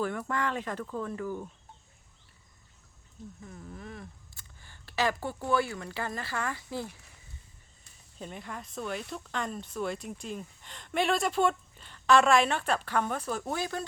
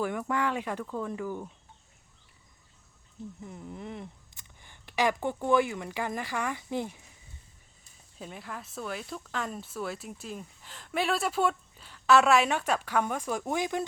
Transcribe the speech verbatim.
สวยมากๆเลยค่ะทุกคนดูแอบกลัวๆอยู่เหมือนกันนะคะนี่เห็นไหมคะสวยทุกอันสวยจริงๆไม่รู้จะพูดอะไรนอกจากคำว่าสวยอุ้ยเพื่อน